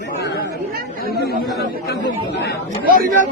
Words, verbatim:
Original